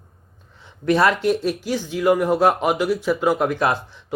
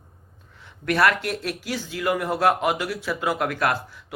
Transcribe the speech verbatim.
बिहार के इक्कीस जिलों में होगा औद्योगिक क्षेत्रों का विकास। तो